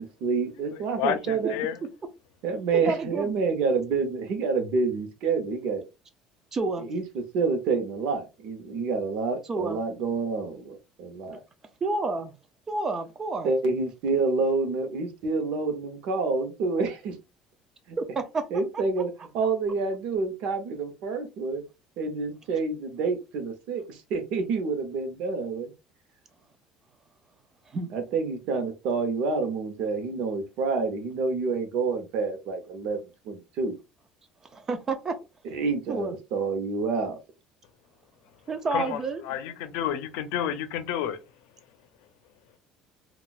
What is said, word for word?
Sleep. That's why Watch it there. That man, that man got a business. He got a busy schedule. He got. So uh, he's facilitating a lot. He, he got a lot, so, uh, a lot going on. A lot. Sure, sure, of course. He's still loading them. He's still loading them calls too. It's thinking all they gotta do is copy the first one and just change the date to the sixth. He would have been done. I think he's trying to stall you out of Moonshine. He know it's Friday. He know you ain't going past like eleven twenty-two. He trying to stall you out. That's all good. Uh, you can do it. You can do it. You can do it.